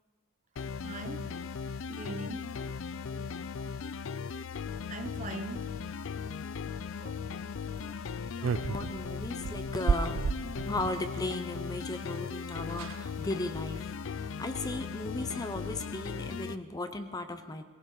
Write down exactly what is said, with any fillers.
I'm cleaning. I'm fine. Mhm. About movies, like uh, how they play in a major role in our daily life. I say movies have always been a very important part of my